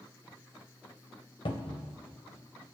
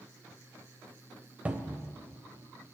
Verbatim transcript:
(no speech)